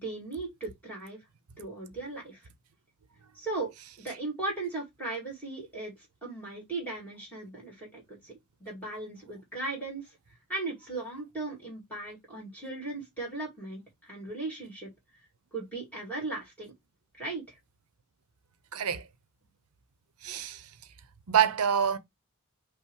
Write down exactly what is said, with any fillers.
they need to thrive throughout their life. So, the importance of privacy is a multi-dimensional benefit, I could say. The balance with guidance and its long-term impact on children's development and relationship could be everlasting, right? Correct. But uh,